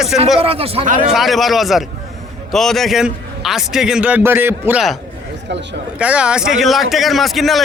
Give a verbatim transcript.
সাড়ে বারো হাজার। তো দেখেন আজকে কিন্তু একবারে পুরা কাকা আজকে কি লাখ টাকার মাছ কিনা